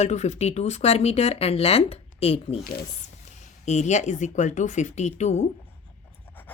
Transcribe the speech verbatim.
to fifty-two square meter and length eight meters. Area is equal to fifty-two